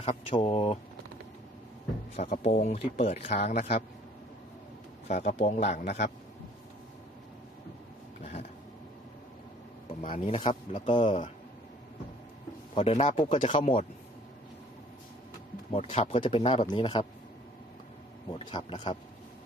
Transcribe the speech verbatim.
ครับโชว์ฝากระโปรงที่เปิดค้างนะครับฝากระโปรงหลังนะครับนะฮะประมาณนี้นะครับแล้วก็พอเดินหน้าปุ๊บก็จะเข้าโหมดโหมดขับก็จะเป็นหน้าแบบนี้นะครับโหมดขับนะครับ